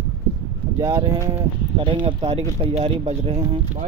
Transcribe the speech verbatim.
जा रहे हैं, करेंगे अब तारीख की तैयारी, बज रहे हैं